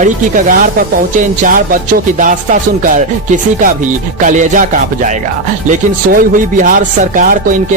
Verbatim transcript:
गाड़ी की कगार पर पहुंचे इन चार बच्चों की दास्तां सुनकर किसी का भी कलेजा कांप जाएगा। लेकिन सोई हुई बिहार सरकार को इनके